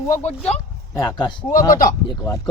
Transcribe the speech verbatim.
કુવો ગોતજો એ આકાશ કુવો ગોતો એક વાત